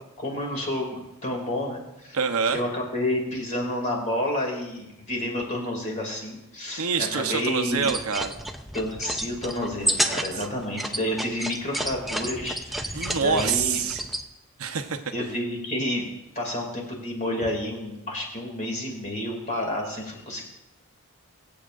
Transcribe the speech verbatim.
como eu não sou tão bom, né? Eu Aham. acabei pisando na bola e virei meu tornozelo assim. E Ixi, torceu o tornozelo, acabei cara. torci o tornozelo, cara, exatamente. Daí eu tive microfraturas, daí Nossa. eu tive que passar um tempo de molho aí, um- acho que um mês e meio parado sem conseguir